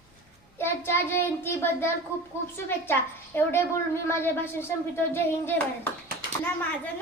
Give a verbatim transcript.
याच्या जयंतीबद्दल खूप खूप शुभेच्छा. एवढे बोलून मी माझे भाषण संपवितो. जय हिंद, जय भारत. माझं